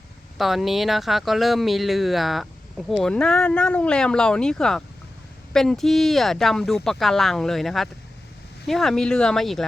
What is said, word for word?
ตอนนี้นะคะก็เริ่มมีเรือโอ้โหหน้าหน้าโรงแรมเรานี่ค่ะเป็นที่ดำดูปะการังเลยนะคะนี่ค่ะมีเรือมาอีกแล้ว